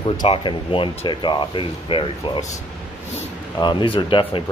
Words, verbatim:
We're talking one tick off. It is very close. Um, these are definitely